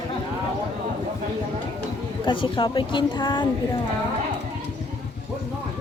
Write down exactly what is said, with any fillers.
ก็สิเขาไปกินทานพี่น้อง